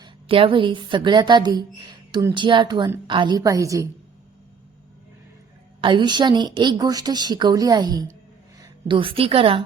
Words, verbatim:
त्यावेळी सगळ्यात आधी तुमची आठवण आली पाहिजे. आयुष्याने एक गोष्ट शिकवली आहे, दोस्ती करा